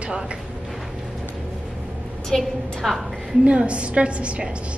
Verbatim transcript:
Talk. Tick tock. No, stretch to stretch.